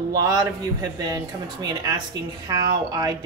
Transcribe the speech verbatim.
A lot of you have been coming to me and asking how I